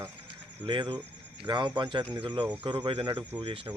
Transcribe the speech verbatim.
లేదు గ్రామ పంచాయతీ నిధుల్లో ఒక్క రూపాయి తిన్నట్టు ప్రూవ్ చేసిన